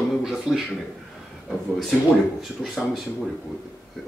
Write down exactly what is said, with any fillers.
Мы уже слышали в символику, всю ту же самую символику